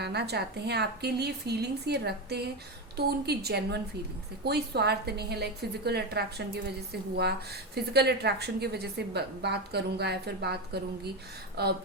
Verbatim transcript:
आना चाहते हैं, आपके लिए फीलिंग्स ये रखते हैं, तो उनकी जेन्युइन फीलिंग्स है, कोई स्वार्थ नहीं है। लाइक फिजिकल अट्रैक्शन की वजह से हुआ, फिजिकल अट्रैक्शन की वजह से बात करूंगा या फिर बात करूंगी,